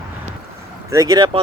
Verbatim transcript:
Це гіря